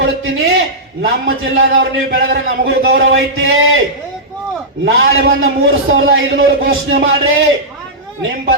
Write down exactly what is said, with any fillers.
ನಮ್ಮ ಜಿಲ್ಲಾದವ್ರು ನೀವು ಬೆಳೆದ್ರೆ ನಮಗೂ ಗೌರವ ಐತಿ. ನಾಳೆ ಬಂದ ಮೂರ್ ಸಾವಿರದ ಐದುನೂರು ಘೋಷಣೆ ಮಾಡ್ರಿ. ನಿಮ್